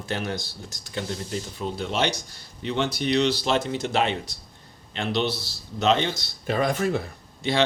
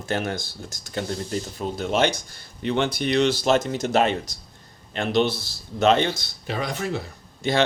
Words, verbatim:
antennas that can transmit data through the light, you want to use light emitted diodes. And those diodes... They're everywhere. They have